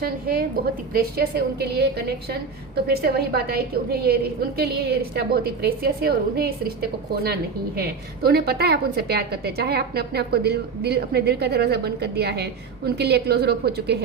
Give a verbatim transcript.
है, बहुत ही प्रेशियस है उनके लिए कनेक्शन। तो फिर से वही बात आई कि उन्हें ये उनके लिए ये रिश्ता बहुत ही प्रेशियस है और उन्हें इस रिश्ते को खोना नहीं है। तो उन्हें पता है आप उनसे प्यार करते हैं, चाहे आपने अपने आप को दिल दिल अपने दिल का दरवाजा बंद कर दिया है, उनके लिए क्लोज अप हो चुके हैं।